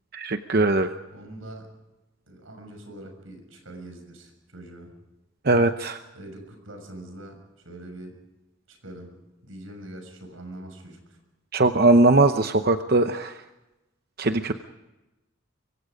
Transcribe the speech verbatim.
Teşekkür ederim. Onun da e, amcası olarak bir çıkar gezdir çocuğu. Evet. Öyle de kutlarsanız da şöyle bir çıkarın. Diyeceğim de gerçi çok anlamaz çocuk. Çok anlamaz da sokakta kedi köpek